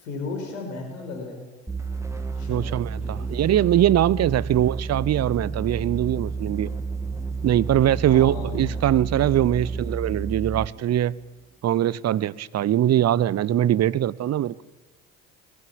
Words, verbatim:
फिरोज शाह मेहता लग रहा है। फिरोज शाह मेहता यार, ये ये नाम कैसा है? फिरोज शाह भी है और मेहता भी है, हिंदू भी है मुस्लिम भी है। नहीं, पर वैसे व्यो इसका आंसर है व्योमेश चंद्र बनर्जी, जो राष्ट्रीय कांग्रेस का अध्यक्ष था। ये मुझे याद रहना, जब मैं डिबेट करता हूँ ना, मेरे को